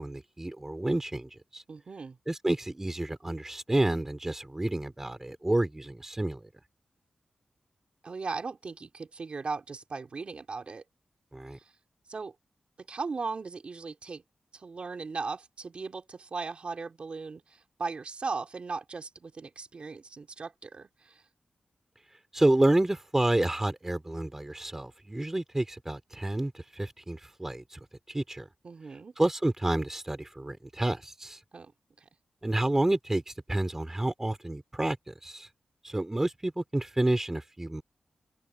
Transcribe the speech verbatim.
when the heat or wind changes. Hmm. This makes it easier to understand than just reading about it or using a simulator. Oh, yeah. I don't think you could figure it out just by reading about it. All right. So, like, how long does it usually take to learn enough to be able to fly a hot air balloon by yourself and not just with an experienced instructor? So, learning to fly a hot air balloon by yourself usually takes about ten to fifteen flights with a teacher, Hmm. plus some time to study for written tests. Oh, okay. And how long it takes depends on how often you practice. So, most people can finish in a few